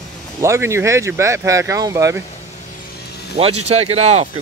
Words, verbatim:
Logan, you had your backpack on, baby. Why'd you take it off?